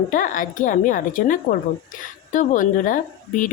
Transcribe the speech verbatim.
আজকে আমি আলোচনা করব। তো বন্ধুরা ভিডিও